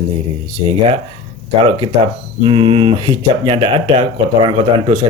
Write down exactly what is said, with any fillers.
sendiri. Sehingga kalau kita hmm, hijabnya tidak ada, kotoran-kotoran dosa